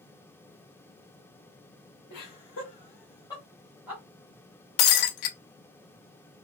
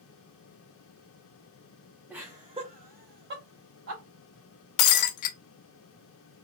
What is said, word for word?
(no speech)